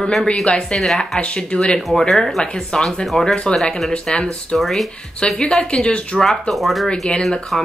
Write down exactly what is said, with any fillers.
remember you guys saying that I, I should do it in order, like his songs in order, so that I can understand the story. So if you guys can just drop the order again in the comments.